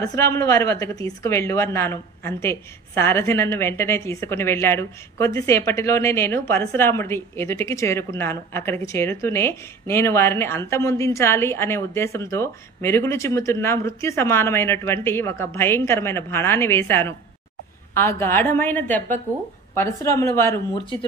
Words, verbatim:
పరశురాములు వారి వద్దకు తీసుకువెళ్ళు అన్నాను. అంతే. సారథి నన్ను వెంటనే తీసుకుని వెళ్ళాడు. కొద్దిసేపటిలోనే నేను పరశురాముడి ఎదుటికి చేరుకున్నాను. అక్కడికి చేరుతూనే నేను వారిని అంతమొందించాలి అనే ఉద్దేశంతో మెరుగులు చిమ్ముతున్న మృత్యు సమానమైనటువంటి ఒక భయంకరమైన బాణాన్ని వేశాను. ఆ గాఢమైన దెబ్బకు పరశురాముల వారు మూర్ఛితు